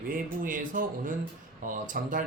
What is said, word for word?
외부에서 오는 어, 전달